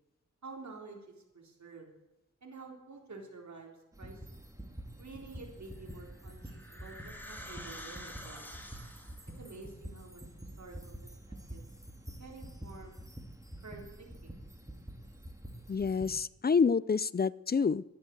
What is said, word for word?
how knowledge is preserved, and how culture survives crisis. Reading it made me more conscious about what happened in the world. It's amazing how much historical perspective can inform current thinking. Yes, I noticed that too.